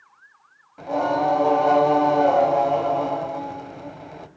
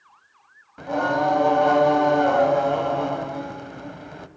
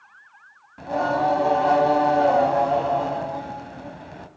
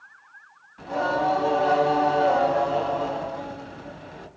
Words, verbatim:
(no speech)